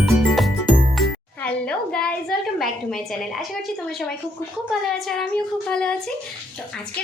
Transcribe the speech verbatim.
Hello guys, welcome back to my channel. আশা করছি তোমরা সবাই খুব খুব খুব ভালো আছো আর আমিও খুব ভালো আছি। তো আজকে